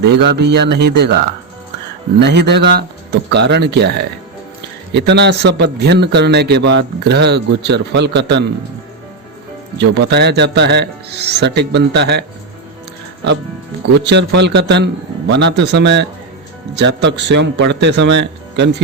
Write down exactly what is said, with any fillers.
देगा भी या नहीं देगा? नहीं देगा तो कारण क्या है? इतना सब अध्ययन करने के बाद ग्रह गोचर फल कथन जो बताया जाता है सटीक बनता है। अब गोचर फल कथन बनाते समय, जातक स्वयं पढ़ते समय कंफ्यूज